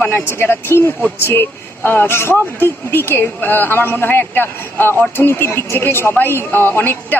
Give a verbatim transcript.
বানাচ্ছে, যারা থিম করছে, সব দিক দিকে আমার মনে হয় একটা অর্থনীতির দিক থেকে সবাই অনেকটা